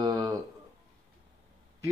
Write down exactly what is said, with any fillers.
uh,